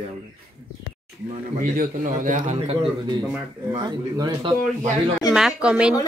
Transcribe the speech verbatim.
video তো না আমাদের হালকা দিয়ে দিই মানে সব ভালো ম্যাপ কমেন্ট